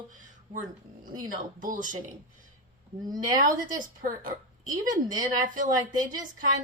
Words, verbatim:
were, you know, bullshitting. Now that this per, even then, I feel like they just kind